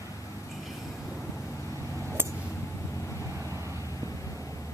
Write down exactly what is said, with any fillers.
(no speech)